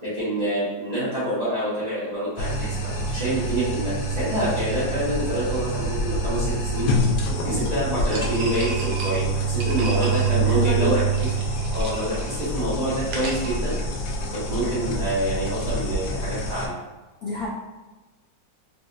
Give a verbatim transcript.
لكن إن أنا أتابعه بقى وأتابع وأرُد على الناس بقى، كنت شايف الدنيا بتبقى ساعتها يعني أنا الكلام ده من زمان أوي مثلًا ممكن من خمس، ست سنين، كسبت أنا أربعة آلاف جنيه باين في أسبوعين، حسيت إن الموضوع ده كان ممكن لو ركزت آه، لو ركزت في الموضوع ده كويس جدًا، كنت ممكن آآ يعني أوصل لحاجات أعلى. دي حقيقة.